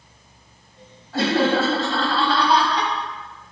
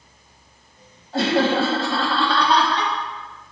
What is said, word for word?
(no speech)